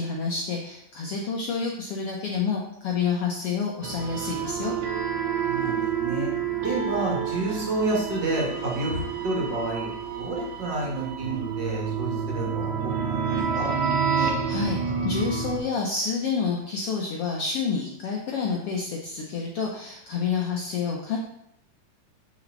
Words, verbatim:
離して風通しを良くするだけでもカビの発生を抑えやすいですよ。では、重曹や酢でカビを拭き取る場合、どれくらいの頻度で掃除すれば多くなりますか？はい、重曹や酢での拭き掃除は週にいっかいくらいのペースで続けるとカビの発生をか